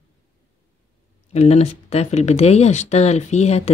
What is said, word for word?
اللي انا سبتها في البداية هشتغل فيها